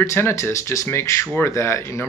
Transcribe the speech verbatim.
tinnitus, just make sure that, you know,